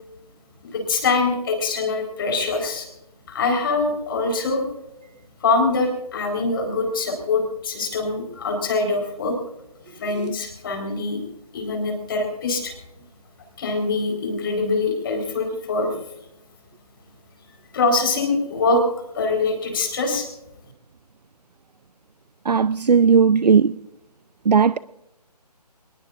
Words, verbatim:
withstand external pressures. I have also found that having a good support system outside of work, friends, family, even a therapist can be incredibly helpful for processing work related stress. Absolutely. That